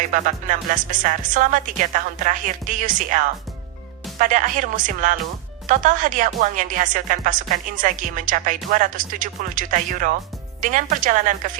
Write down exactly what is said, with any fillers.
babak enam belas besar selama tiga tahun terakhir di U C L. Pada akhir musim lalu, total hadiah uang yang dihasilkan pasukan Inzaghi mencapai dua ratus tujuh puluh juta euro, dengan perjalanan ke